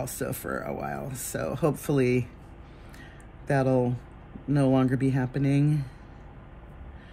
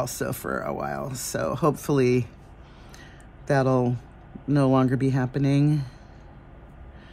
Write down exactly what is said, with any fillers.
also for a while. So hopefully that'll no longer be happening.